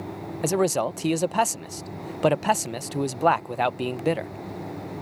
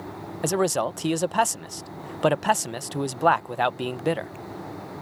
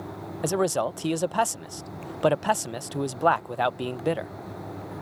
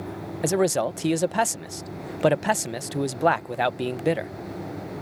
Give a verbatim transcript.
As a result, he is a pessimist, but a pessimist who is black without being bitter.